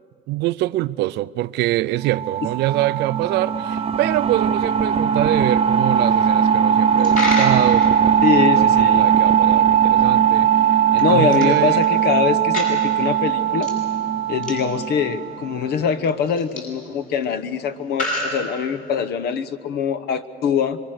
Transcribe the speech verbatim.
un gusto culposo, porque es cierto, uno ya sabe qué va a pasar, pero pues uno siempre disfruta de ver como las escenas que uno siempre ha disfrutado, como Sí, sí, uno sí. sabe que va a pasar algo interesante. No, y a Entonces, mí me pasa que cada vez que se repite una película, eh, digamos que como uno ya sabe qué va a pasar, entonces uno como que analiza cómo, o sea, a mí me pasa, yo analizo cómo actúa